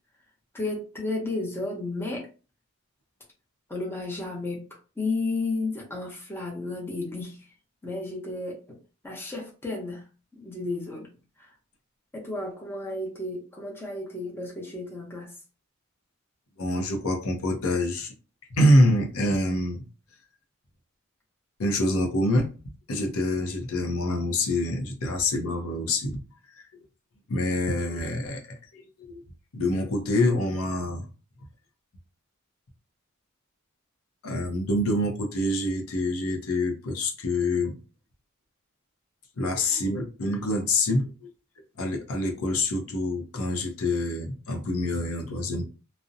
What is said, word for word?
très, très désordre, mais on ne m'a jamais prise en flagrant délit. Mais j'étais la cheftaine du désordre. Et toi, comment a été, comment tu as été lorsque tu étais en classe? Bon, je crois qu'on partage euh, une chose en commun. J'étais, j'étais moi-même aussi, j'étais assez bavard aussi. Mais de mon côté, on m'a. Euh, donc de mon côté, j'ai été, j'ai été presque la cible, une grande cible à l'école, surtout quand j'étais en première et en troisième